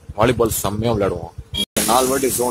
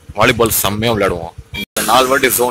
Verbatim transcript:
Volleyball செம்மையாக விளையாடுவோம். இந்த நாலு வாட்டி ஜோன்